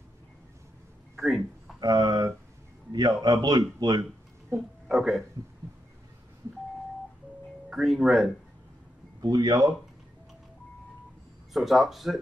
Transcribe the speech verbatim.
Green. Uh, yellow. Uh, blue. Blue. Okay. Green, red. Blue, yellow. So it's opposite?